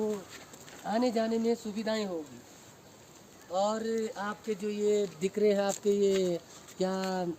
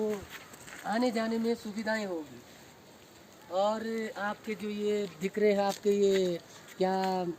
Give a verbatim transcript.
आने जाने में सुविधाएं होगी। और आपके जो ये दिख रहे हैं आपके ये क्या